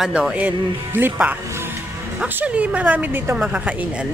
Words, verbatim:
ano, in Lipa. Actually, marami dito makakainan.